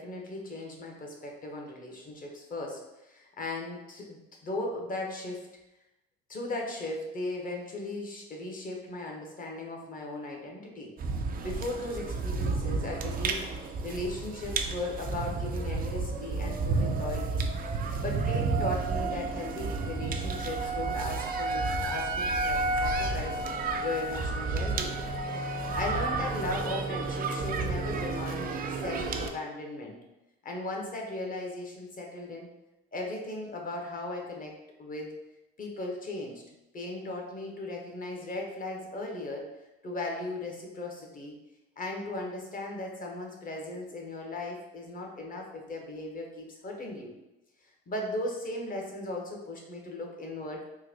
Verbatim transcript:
Definitely changed my perspective on relationships first. And though that shift, through that shift, they eventually sh- reshaped my understanding of my own identity. Before those experiences, I believed relationships were about giving endlessly and proving loyalty. But pain taught me that healthy relationships don't ask for you ask you to sa- sacrifice your emotional well-being. I learned that love or friendship should never demand self abandonment. And once that realization settled in, everything about how I connect with people changed. Pain taught me to recognize red flags earlier, to value reciprocity, and to understand that someone's presence in your life is not enough if their behavior keeps hurting you. But those same lessons also pushed me to look inward